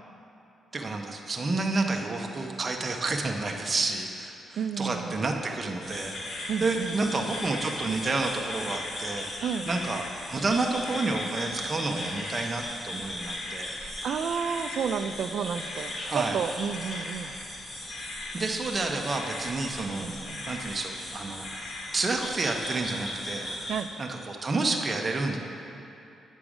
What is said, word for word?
ていうかなんかそんなになんか洋服を買いたいわけでもないですし、うん、とかってなってくるので、でなんか僕もちょっと似たようなところがあって、うん、なんか無駄なところにお金使うのがやめたいなと思うようになって。ああそうなんですよそうなんですよ。はい、ちょっと、うんうんうん、でそうであれば別にそのなんて言うんでしょう、あの辛くてやってるんじゃなくて、はい、なんかこう楽しくやれるんだ